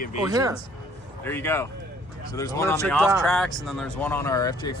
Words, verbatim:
Oh, here. There you go. So there's one on the off tracks, and then there's one on our F J